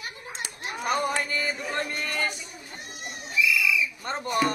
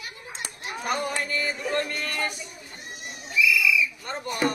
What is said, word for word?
খাওয়া হয়নি দুই মিনিট মারবো।